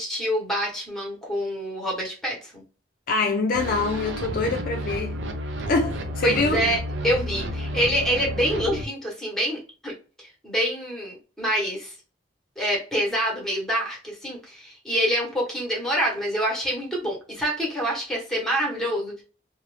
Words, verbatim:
assistiu o Batman com o Robert Pattinson? Ainda não, eu tô doida pra ver. Você pois viu? é, eu vi. Ele, ele é bem lento, assim, bem, bem mais é, pesado, meio dark, assim. E ele é um pouquinho demorado, mas eu achei muito bom. E sabe o que, que eu acho que ia ser maravilhoso?